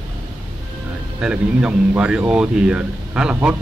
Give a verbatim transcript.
Đấy, đây là những dòng Vario thì khá là hot